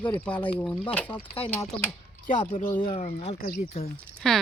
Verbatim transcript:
गडी पाला घेऊन बस आता काय ना आता चहा पिलो हलका तिथं